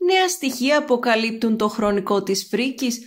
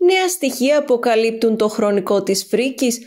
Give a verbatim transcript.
Νέα στοιχεία αποκαλύπτουν το χρονικό της φρίκης